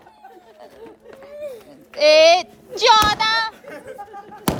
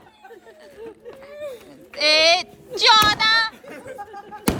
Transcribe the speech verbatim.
ਤੇ ਚੌਦਾਂ